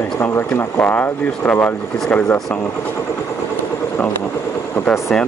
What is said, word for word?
Estamos aqui na Coab e os trabalhos de fiscalização estão acontecendo.